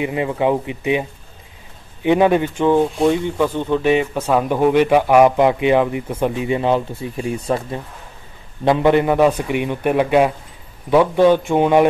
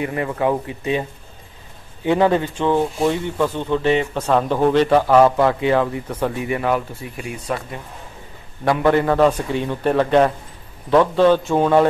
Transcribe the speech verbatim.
ਵੀਰ ने विकाऊ कीते आ। इन्हां दे विचों कोई भी पशु तुहाडे पसंद होवे तां आप आके आपदी तसल्ली दे नाल तुसीं खरीद सकदे हो। नंबर इन्हां दा स्क्रीन उत्ते लगा है। दुध चोण वाले